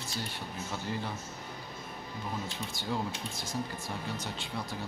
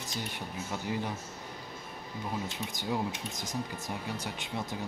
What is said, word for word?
hundertfünfzig, hat mir gerade über hundertfünfzig Euro mit fünfzig Cent gezahlt, ganz Zeit schwerte